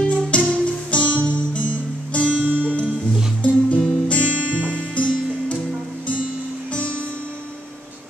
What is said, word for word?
(no speech)